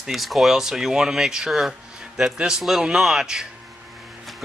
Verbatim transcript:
these coils, so you want to make sure that this little notch